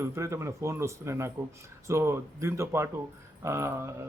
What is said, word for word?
విపరీతమైన ఫోన్లు వస్తున్నాయి నాకు. సో దీంతోపాటు